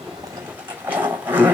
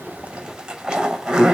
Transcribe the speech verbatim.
(no speech)